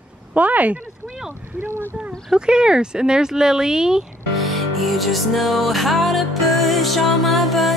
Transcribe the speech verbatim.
Why? We're gonna squeal. We don't want that. Who cares? And there's Lily. You just know how to push on my butt.